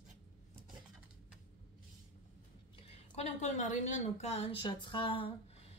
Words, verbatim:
קודם כל מראים לנו כאן שאת צריכה